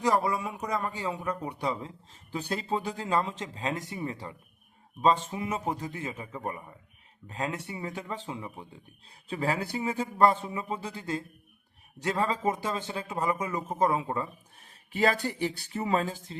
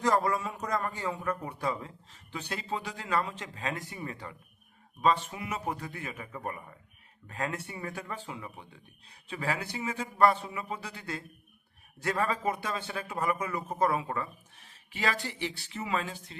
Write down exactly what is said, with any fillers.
অবলম্বন করে আমাকে এই অঙ্কটা করতে হবে। তো সেই পদ্ধতির নাম হচ্ছে ভ্যানিসিং মেথড বা শূন্য পদ্ধতি, যেটাকে বলা হয় ভ্যানিসিং মেথড বা শূন্য পদ্ধতি। তো ভ্যানিসিং মেথড বা শূন্য পদ্ধতিতে যেভাবে করতে হবে সেটা একটু ভালো করে লক্ষ্য করো। অঙ্কটা কি আছে, এক্স কিউব মাইনাস থ্রি